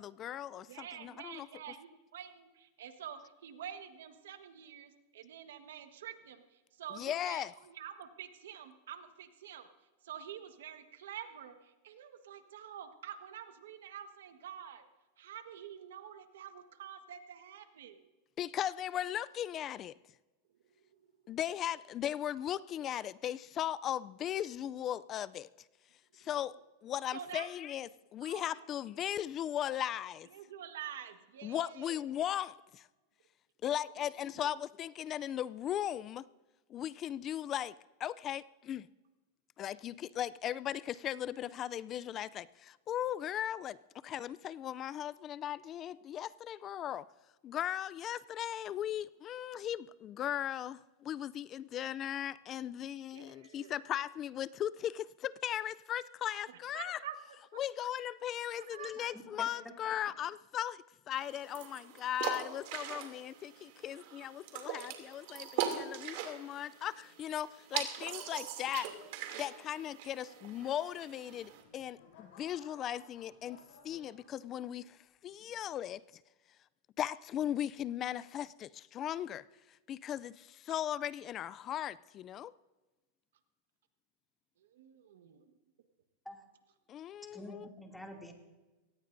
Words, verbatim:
little girl or something. No, I don't know if it was. Waiting. And so he waited them seven years, and then that man tricked him. So yes, he said, okay, I'm gonna fix him. I'm gonna fix him. So he was very clever, and I was like, dog. I, when I was reading it, I was saying, God, how did he know that that would cause that to happen? Because they were looking at it. They had. They were looking at it. They saw a visual of it. So what I'm so saying is, we have to visualize, visualize yes. what we want. Like, and, and so I was thinking that in the room, we can do like, okay, like you could, like everybody could share a little bit of how they visualize, like, ooh, girl, like, okay, let me tell you what my husband and I did yesterday, girl. Girl, yesterday we, mm, he, girl, we was eating dinner, and then he surprised me with two tickets to Paris, first class, girl. We going to Paris in the next month, girl. I'm so excited. Oh, my God. It was so romantic. He kissed me. I was so happy. I was like, baby, I love you so much. Oh, you know, like things like that, that kind of get us motivated and visualizing it and seeing it. Because when we feel it, that's when we can manifest it stronger. Because it's so already in our hearts, you know? Mm-hmm. That'll be